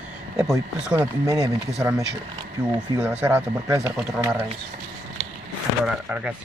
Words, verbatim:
E poi secondo me il main event, che sarà il match più figo della serata, Brock Lesnar contro Roman Reigns. Allora ragazzi,